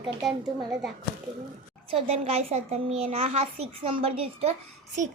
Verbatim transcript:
करते आणि तुम्हाला दाखवते. सो देन गाईस आता मी आहे ना हा सिक्स नंबर दिसतो सिक्स